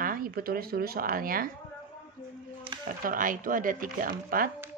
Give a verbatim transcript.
A, Ibu tulis dulu soalnya. Faktor A itu ada tiga, empat.